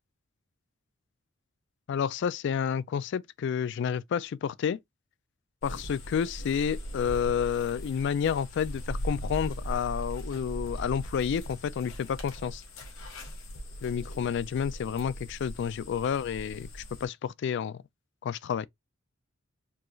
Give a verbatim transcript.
Alors ça, c'est un concept que je n'arrive pas à supporter parce que c'est euh, une manière en fait de faire comprendre à, au- à l'employé qu'en fait on lui fait pas confiance. Le micromanagement, c'est vraiment quelque chose dont j'ai horreur et que je peux pas supporter en- quand je travaille.